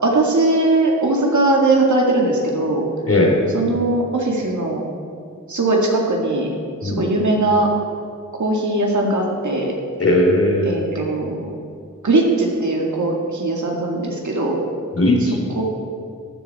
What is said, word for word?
私、大阪で働いてるんですけど、ええ、そのオフィスのすごい近くに、すごい有うん、名なコーヒー屋さんがあって、ええっえ、と、グリッチっていうコーヒー屋さんなんですけど、グリッチ。そこ、